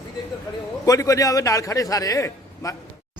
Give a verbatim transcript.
ਕੋਈ ਨਹੀਂ ਕੋਈ ਨਹੀਂ ਆਵੇ ਨਾਲ ਖੜੇ ਸਾਰੇ